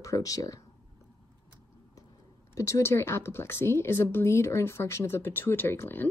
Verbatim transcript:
approach here. Pituitary apoplexy is a bleed or infarction of the pituitary gland.